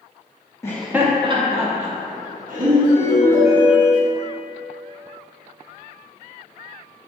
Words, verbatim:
(no speech)